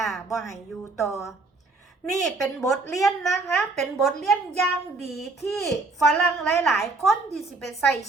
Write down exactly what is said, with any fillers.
บ่ให้อยู่ต่อนี่เป็นบทเรียนนะคะเป็นบทเรียนอย่างดีที่ฝรั่งหลายๆคนที่สิไปใส่